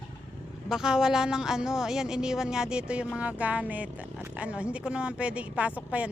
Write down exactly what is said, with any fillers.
Baka wala ng ano, ayan iniwan nga dito yung mga gamit at ano, hindi ko naman puwedeng ipasok pa yan.